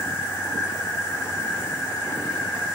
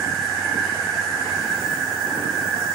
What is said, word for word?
(no speech)